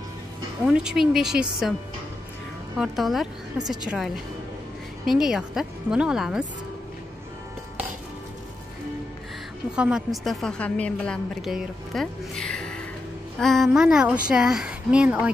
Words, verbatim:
o'n uch ming besh yuz so'm. O'rtoqlar, rosa chiroyli. Menga yoqdi. Buni olamiz. Muhammad Mustafa ham men bilan birga yuribdi. Mana o'sha men